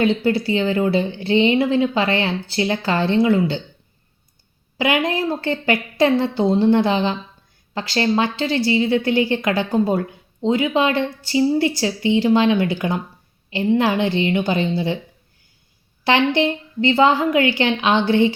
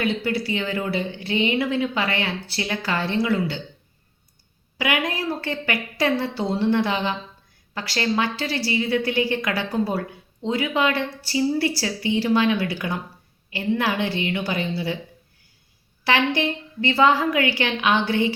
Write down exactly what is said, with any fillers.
വെളിപ്പെടുത്തിയവരോട് രേണുവിന് പറയാൻ ചില കാര്യങ്ങളുണ്ട്. പ്രണയമൊക്കെ പെട്ടെന്ന് തോന്നുന്നതാകാം. പക്ഷേ മറ്റൊരു ജീവിതത്തിലേക്ക് കടക്കുമ്പോൾ ഒരുപാട് ചിന്തിച്ച് തീരുമാനമെടുക്കണം എന്നാണ് രേണു പറയുന്നത്. തൻ്റെ വിവാഹം കഴിക്കാൻ ആഗ്രഹിക്കുന്ന